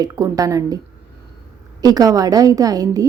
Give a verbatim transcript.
పెట్టుకుంటానండి. ఇక వడ అయితే అయింది.